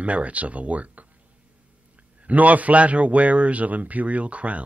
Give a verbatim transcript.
merits of a work, nor flatter wearers of imperial crowns.